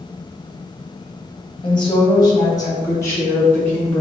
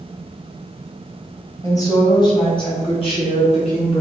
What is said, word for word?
And Soros had a good share of the king